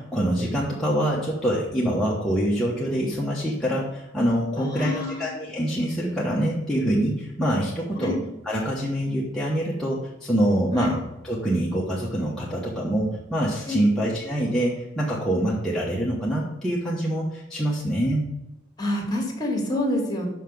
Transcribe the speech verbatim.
この時間とかはちょっと今はこういう状況で忙しいから、あの、こんくらいの時間に返信するからねっていう風に、まあ、一言あらかじめ言ってあげると、その、まあ、特にご家族の方とかも、まあ、心配しないで、なんかこう待ってられるのかなっていう感じもしますね。ああ、確かにそうですよ